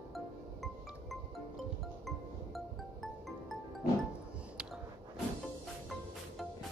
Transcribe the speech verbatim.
(no speech)